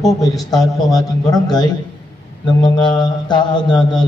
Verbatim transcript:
po, may listahan po ang ating barangay ng mga tao na, na